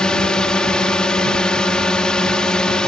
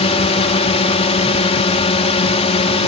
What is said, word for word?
(no speech)